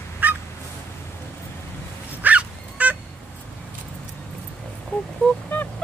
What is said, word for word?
Coucou.